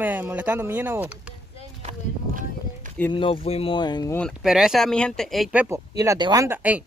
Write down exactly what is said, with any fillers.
molestando mi hija vos. Y nos fuimos en una. Pero esa, mi gente, ey, Pepo. Y las de banda, ey.